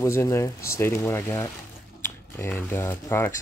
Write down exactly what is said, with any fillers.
was in there stating what I got and uh, products